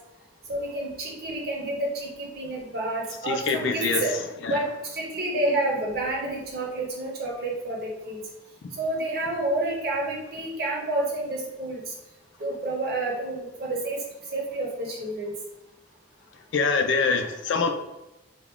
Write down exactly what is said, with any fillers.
So we can cheeky, we can get the cheeky peanut bars or Cheesecake some is gifts. yes. Yeah. But strictly they have banned the chocolates, no chocolate for the kids. So they have oral cavity camp also in the schools to provide uh, to for the safe, safety of the children. Yeah, there some of